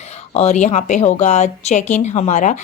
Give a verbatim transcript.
और यहाँ पे होगा चेक इन हमारा।